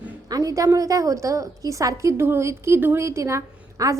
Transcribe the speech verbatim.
आणि त्यामुळे काय होतं की सारखी धूळ, इतकी धूळ येते ना. आज